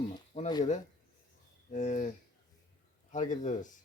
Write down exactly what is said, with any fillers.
Ona göre e, hareket ederiz.